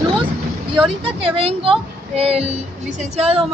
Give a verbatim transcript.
Y ahorita que vengo, el licenciado